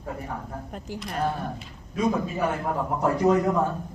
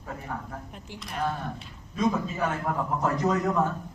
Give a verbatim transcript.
ปฏิหารนะปฏิหารดูเหมือนมีอะไรมาแบบมาคอยช่วยใช่ไหม